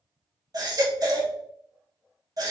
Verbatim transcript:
(no speech)